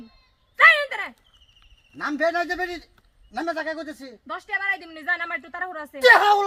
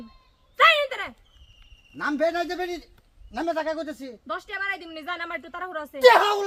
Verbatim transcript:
যাই এন্টারে নাম বেনা যে বেরি নামে টাকা কইতেছি দশ টাকা বাড়াই দিমনি জান আমার একটু তাড়াহুড়ো আছে